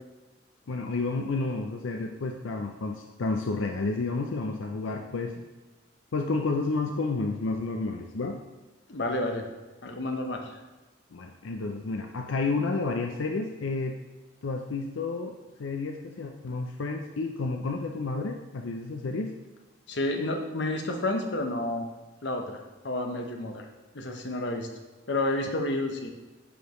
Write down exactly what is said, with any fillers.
Bueno, y vamos, bueno, vamos a hacer pues trabajos tan surreales, digamos, y vamos a jugar pues, pues con cosas más comunes, más normales, ¿va? Vale, vale. Algo más normal. Bueno, entonces, mira, acá hay una de varias series. Eh, ¿tú has visto series que se llaman Friends y Cómo conocí a tu madre? ¿Has visto esas series? Sí, no, me he visto Friends, pero no la otra. How I Met Your Mother. Esa sí no la he visto. Pero he visto Reels, sí.